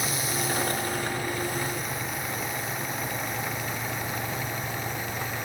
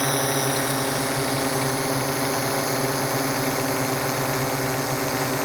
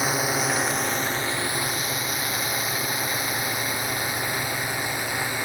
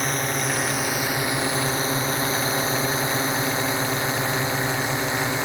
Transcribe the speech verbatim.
(no speech)